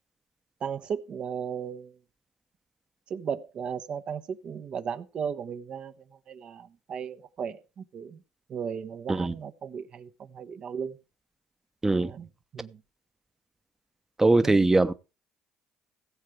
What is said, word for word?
tăng sức uh, sức bật và sao tăng sức và giãn cơ của mình ra, thế hôm nay là tay nó khỏe, các thứ, người nó giãn, ừ. nó không bị hay không hay bị đau lưng. ừ. À, ừ. Tôi thì